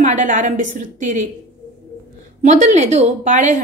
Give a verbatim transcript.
ಮಾಡಲಾರಂಭಿಸುತ್ತೀರಿ. ಮೊದಲನೇದು ಬಾಳೆಹಣ್ಣು.